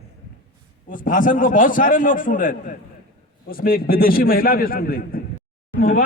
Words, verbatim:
उस भाषण को बहुत सारे लोग सुन रहे थे, उसमें एक विदेशी महिला भी सुन रही थी।